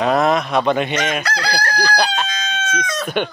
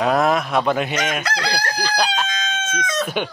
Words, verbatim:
Ah, haba ng hair. Sister.